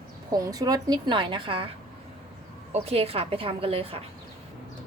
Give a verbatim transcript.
ผงชูรสนิดหน่อยนะคะโอเคค่ะไปทำกันเลยค่ะ